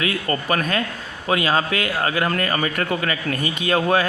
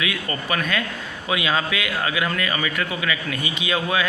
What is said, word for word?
open है और यहाँ पे अगर हमने अमीटर को कनेक्ट नहीं किया हुआ है